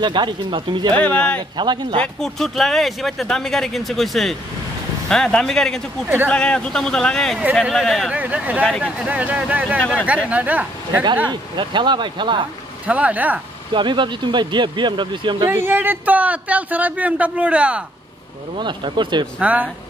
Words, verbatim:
গাড়ি কিনবা তুমি যে খেলা কিনলা কুটছুট লাগাই এসি বাইতে দামি গাড়ি কিনছে কইছে হ্যাঁ দামি গাড়ি কিনছে কুটছুট লাগাই জুতা মোজা লাগাই ফ্যান লাগাই গাড়ি কিনছে এটা এটা এটা গাড়ি না এটা গাড়ি এটা ঠেলা ভাই ঠেলা ঠেলা এটা তো আমি ভাবছি তুমি ভাই দিয়ে বিএমডব্লিউ সিএমডব্লিউ এই এটা তো তেল ছাড়া বিএমডব্লিউ রা ওর মনটা করছে হ্যাঁ